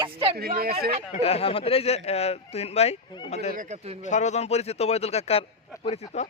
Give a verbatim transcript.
আমাদের এই যে তুহিন ভাই, আমাদের সর্বজন পরিচিত ওবায়দুল কাকার পরিচিত।